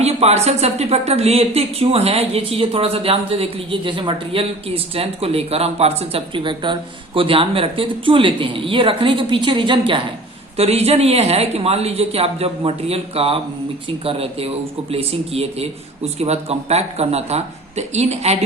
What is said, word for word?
ये partial safety factor लेते क्यों है, ये चीजें थोड़ा सा ध्यान से देख लीजिए। जैसे मटेरियल की स्ट्रेंथ को लेकर हम पार्शियल सेफ्टी फैक्टर को ध्यान में रखते हैं, तो क्यों लेते हैं, ये रखने के पीछे रीजन क्या है। तो रीजन ये है कि मान लीजिए कि आप जब मटेरियल का मिक्सिंग कर रहे थे, उसको प्लेसिंग किए थे, उसके बाद कंपैक्ट करना था, तो इन